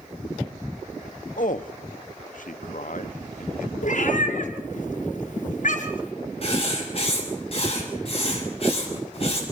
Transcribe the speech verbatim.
Oh, she cried.